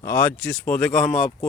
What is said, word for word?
आज जिस पौधे का हम आपको